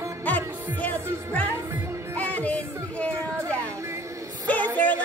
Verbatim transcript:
Exhale to press and inhale down. Scissor